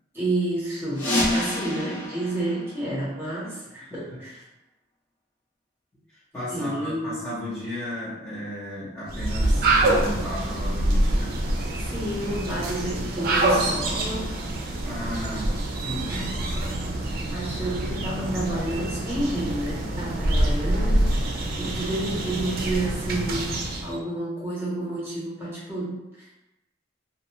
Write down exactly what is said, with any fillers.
Isso, assim, né, dizerem que era, mas Passava, sim, passava o dia é, apenas batendo papo, provavelmente, né? sim, no bar o tempo todo só, Ah, achando que estava trabalhando, se fingindo, né, que estava trabalhando, e que de repente, assim, alguma coisa, algum motivo para, tipo,